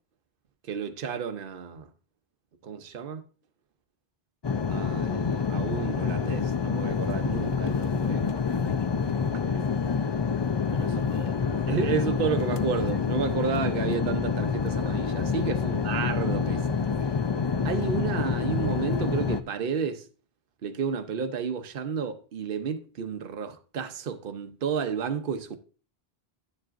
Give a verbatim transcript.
que lo echaron a, ¿cómo se llama? A, a un holandés, no me voy a acordar nunca el Bueno, eso es todo. nombre. Eso es todo lo que me acuerdo. No me acordaba que había tantas tarjetas amarillas. Sí que fue un bardo que es. Hay una, hay un momento, creo que Paredes le queda una pelota ahí boyando y le mete un roscazo con todo al banco y su